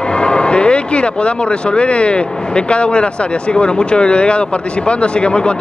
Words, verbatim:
eh, X la podamos resolver eh, en cada una de las áreas. Así que bueno, muchos delegados participando, así que muy contento.